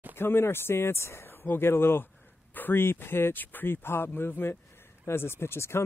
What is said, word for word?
come in our stance, we'll get a little pre-pitch, pre-pop movement as this pitch is coming.